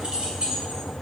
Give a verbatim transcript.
(no speech)